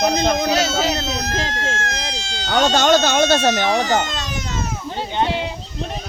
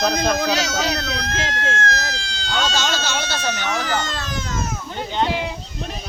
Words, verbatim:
அவ்வளோதான் அவ்வளோதான் அவ்வளோதான் சாமி அவ்வளோதான்.